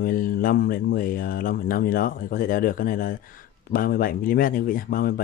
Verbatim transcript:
mười lăm đến mười lăm phẩy năm gì đó thì có thể đeo được. Cái này là ba mươi bảy mi li mét nha quý vị nhé, ba mươi bảy